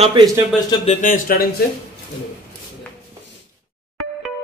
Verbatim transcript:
यहाँ पे step by step देते हैं स्टार्टिंग से।